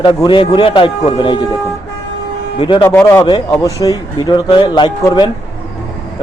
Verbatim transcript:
এটা ঘুরিয়ে ঘুরিয়ে টাইট করবেন। এই যে দেখুন, ভিডিওটা বড় হবে, অবশ্যই ভিডিওটাতে লাইক করবেন।